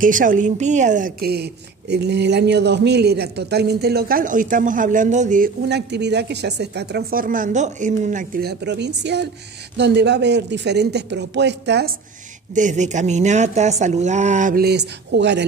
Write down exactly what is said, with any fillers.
Aquella Olimpiada que en el año dos mil era totalmente local, hoy estamos hablando de una actividad que ya se está transformando en una actividad provincial, donde va a haber diferentes propuestas, desde caminatas saludables, jugar al